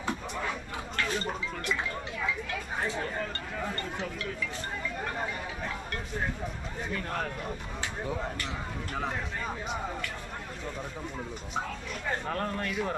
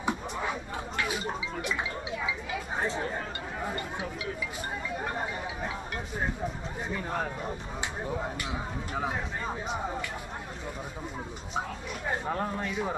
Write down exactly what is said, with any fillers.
நல்லா இது வர